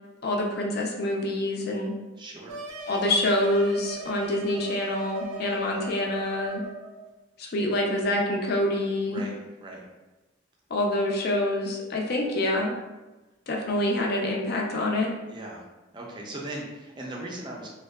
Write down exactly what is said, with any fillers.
all the princess movies and all the shows on Disney Channel, Hannah Montana, Sweet Life of Zack and Cody, all those shows. I think, yeah, definitely had an impact on it.